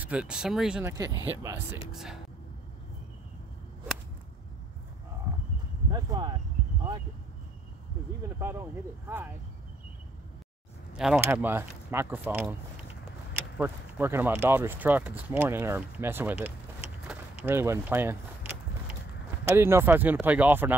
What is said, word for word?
but for some reason I can't hit my six. Uh, that's why I like it, because even if I don't hit it high, I don't have my microphone. Work, working on my daughter's truck this morning, or messing with it. Really wasn't playing. I didn't know if I was going to play golf or not.